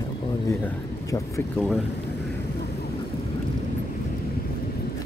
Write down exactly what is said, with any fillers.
Come on here, traffic over.